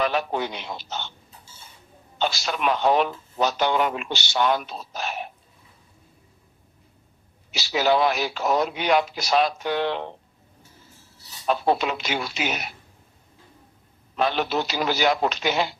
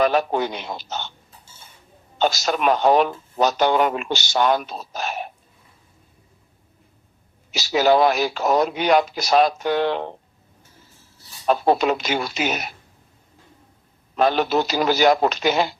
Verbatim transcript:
वाला कोई नहीं होता। अक्सर माहौल वातावरण बिल्कुल शांत होता है। इसके अलावा एक और भी आपके साथ आपको उपलब्धि होती है। मान लो दो तीन बजे आप उठते हैं